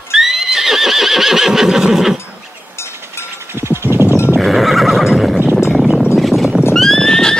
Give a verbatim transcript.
(no speech)